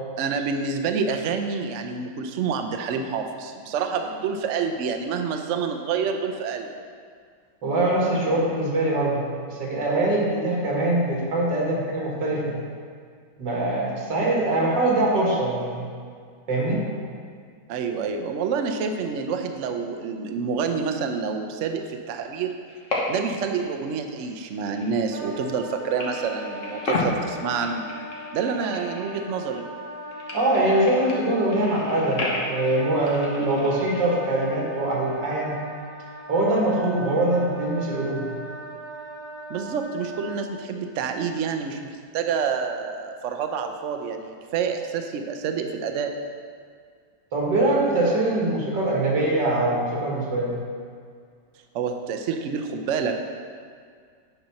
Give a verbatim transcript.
أنا بالنسبة لي أغاني يعني أم كلثوم وعبد الحليم حافظ، بصراحة دول في قلبي يعني مهما الزمن اتغيّر دول في قلبي. والله هو نفس الشعور بالنسبة لي برضه، بس الأغاني الجديدة كمان بتحاول تقدّم حاجة مختلفة، ما تستحق أنا باحاول أدّيها فرصة يعني، فاهمني؟ أيوه، أيوه. والله أنا شايف إن الواحد لو ال المغني مثلًا لو صادق في التعبير، ده بيخلّي الأغنية تعيش مع الناس وتفضل فاكراه مثلًا وتفضل تسمع له، ده اللي أنا يعني وجهة نظري. آه، هي مش لازم تكون الأغنية معقدة، آآ مو لو بسيطة في كلمات وألحان، هو ده المطلوب، هو ده اللي بيلمس القلوب. بالضبط، مش كل الناس بتحب التعقيد يعني، مش محتاجة فرهدة على الفاضي يعني، كفاية إحساس يبقى صادق في الأداء. طب إيه رأيك في تأثير الموسيقى الأجنبية على الموسيقى المصرية؟ هو التأثير كبير خُد بالك.